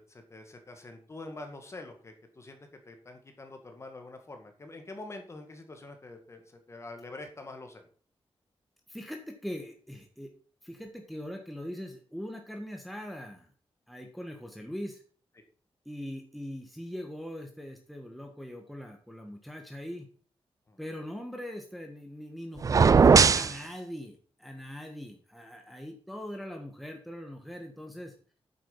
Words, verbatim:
se te, se te acentúen más los celos, que, que tú sientes que te están quitando a tu hermano de alguna forma. ¿En qué, en qué momentos, en qué situaciones te, te- se te alebresta más los celos? Fíjate que, eh, eh, fíjate que ahora que lo dices, hubo una carne asada ahí con el José Luis Sí, y, y sí llegó este, este loco, llegó con la, con la muchacha ahí, ujú, pero no, hombre, este, ni, ni, ni nos presentó a nadie, a nadie, a- a- ahí todo era la mujer, todo era la mujer, entonces